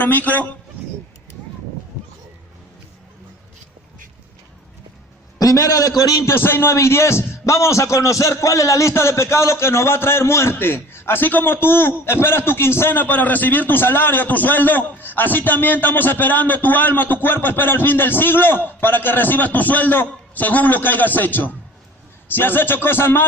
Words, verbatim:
श्रमिकों Primera de Corintios seis, nueve y diez, vamos a conocer cuál es la lista de pecados que nos va a traer muerte. Así como tú esperas tu quincena para recibir tu salario, tu sueldo, así también estamos esperando tu alma, tu cuerpo espera el fin del siglo para que recibas tu sueldo según lo que hayas hecho. Si has hecho cosas malas,